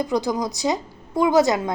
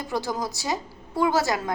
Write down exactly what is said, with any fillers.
প্রথম হচ্ছে পূর্বজন্মার